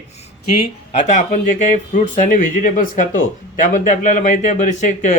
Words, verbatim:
की आता आपण जे काही फ्रूट्स आणि व्हेजिटेबल्स खातो त्यामध्ये आपल्याला माहिती आहे बरेचसे